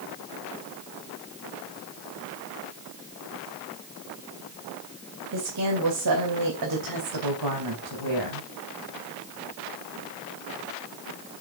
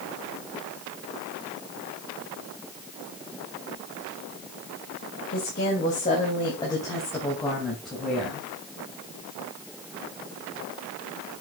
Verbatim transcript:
His skin was suddenly a detestable garment to wear.